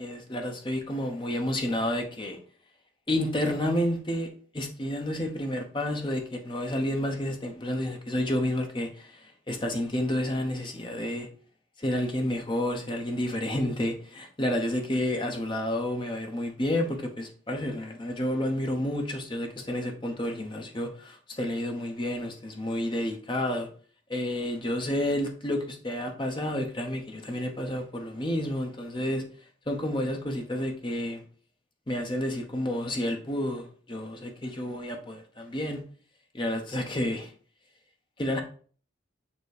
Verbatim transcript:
Es, la verdad estoy como muy emocionado de que internamente estoy dando ese primer paso, de que no es alguien más que se está impulsando, sino que soy yo mismo el que está sintiendo esa necesidad de ser alguien mejor, ser alguien diferente. La verdad yo sé que a su lado me va a ir muy bien porque pues parce, la verdad yo lo admiro mucho, yo sé que usted en ese punto del gimnasio, usted le ha ido muy bien, usted es muy dedicado. Eh, yo sé el- lo que usted ha pasado y créame que yo también he pasado por lo mismo, entonces son como esas cositas de que me hacen decir como si él pudo, yo sé que yo voy a poder también. Y la verdad es que, que la,